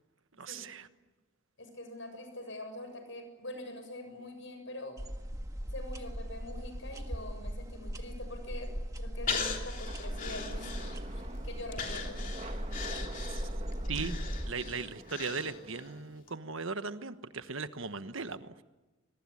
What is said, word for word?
No sé. Sí, es que es una tristeza, digamos, ahorita que, bueno, yo no sé muy bien, pero se murió Pepe Mujica y yo me sentí muy triste porque creo que es de los pocos presidentes que yo recuerdo. Sí, la, la- la historia de él es bien conmovedora también, porque al final es como Mandela, po.